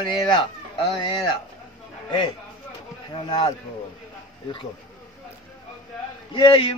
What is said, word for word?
Nena, nena. Eh, è un altro. Ecco. Ieri